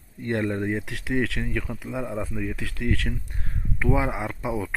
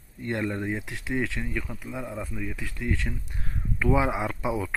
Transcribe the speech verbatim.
yerlerde yetiştiği için, yıkıntılar arasında yetiştiği için duvar arpa otu